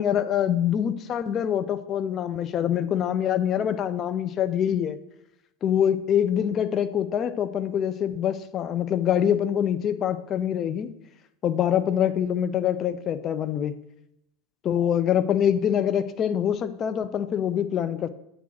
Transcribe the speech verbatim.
यार दूध सागर वाटरफॉल नाम है शायद, मेरे को नाम याद नहीं आ रहा, बट हाँ नाम ही शायद यही है। तो वो एक दिन का ट्रैक होता है, तो अपन को जैसे बस मतलब गाड़ी अपन को नीचे पार्क करनी रहेगी, और बारह पंद्रह किलोमीटर का ट्रैक रहता है वन वे। तो अगर अपन एक दिन अगर एक्सटेंड हो सकता है तो अपन फिर वो भी प्लान कर